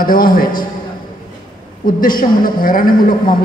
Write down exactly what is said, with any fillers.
দেওয়া হয়েছে উদ্দেশ্যমূলক হয়রানিমূলক মামলা